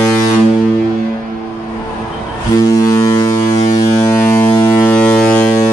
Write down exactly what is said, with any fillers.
(no speech)